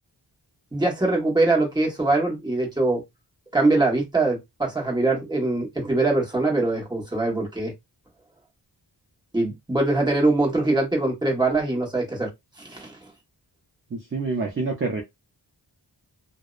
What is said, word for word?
ya se recupera lo que es Survivor y de hecho cambia la vista, pasas a mirar en, en primera persona, pero es un Survivor que es. Y vuelves a tener un monstruo gigante con tres balas y no sabes qué hacer. Sí, me imagino que re